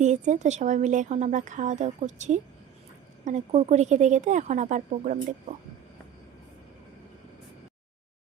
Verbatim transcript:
দিয়েছে। তো সবাই মিলে এখন আমরা খাওয়া দাওয়া করছি, মানে কুরকুরি খেতে খেতে এখন আবার প্রোগ্রাম দেখব।